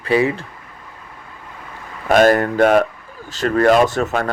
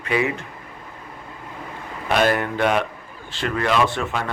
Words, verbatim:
paid. And uh, should we also find out